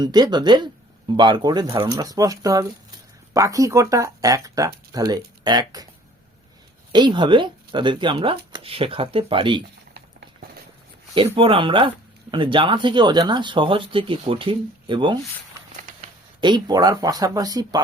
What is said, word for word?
তাদের বারকোডের ধারণা স্পষ্ট হবে। পাখি কটা? একটা, তাহলে এক। এইভাবে তাদেরকে আমরা শেখাতে পারি। এরপর আমরা মানে জানা থেকে অজানা, সহজ থেকে কঠিন এবং এই পড়ার পাশাপাশি